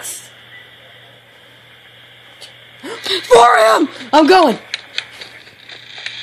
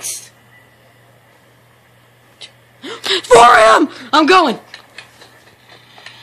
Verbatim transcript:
For him! I'm going!